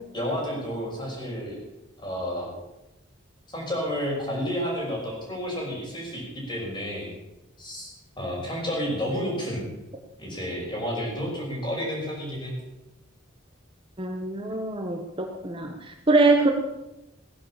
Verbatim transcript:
영화들도 사실 어, 평점을 관리하는 어떤 프로모션이 있을 수 있기 때문에 어, 평점이 너무 높은 이제 영화들도 조금 꺼리는 편이긴 해. 음, 그렇구나. 그래, 그,